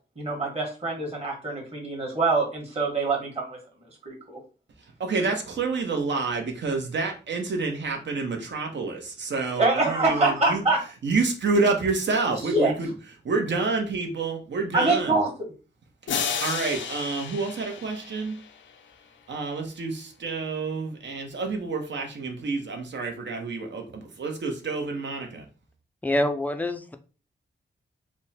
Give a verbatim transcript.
you know, my best friend is an actor and a comedian as well, and so they let me come with them. It was pretty cool. Okay, that's clearly the lie, because that incident happened in Metropolis. So you, you, you screwed up yourself. We, yeah. we, we're done, people. We're done. All right. Um, who else had a question? Uh, let's do Stove. And so other people were flashing, and please, I'm sorry, I forgot who you were. Oh, let's go Stove and Monica. Yeah, what is the